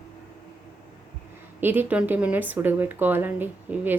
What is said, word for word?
ఇది twenty minutes ఉడకబెట్టుకోవాలండి. ఇవి